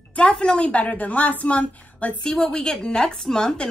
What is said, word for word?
Definitely better than last month. Let's see what we get next month and